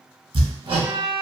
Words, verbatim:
(no speech)